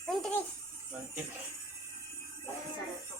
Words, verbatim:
Twenty. Twenty. Sarap.